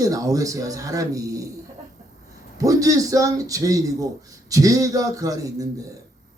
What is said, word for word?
나오겠어요. 사람이 본질상 죄인이고 죄가 그 안에 있는데